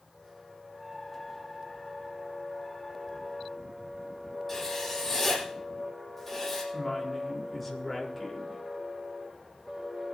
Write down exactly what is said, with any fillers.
My name is Reggie.